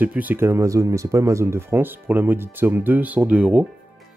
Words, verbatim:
Je sais plus c'est quel Amazon, mais c'est pas Amazon de France, pour la maudite somme de cent deux euros.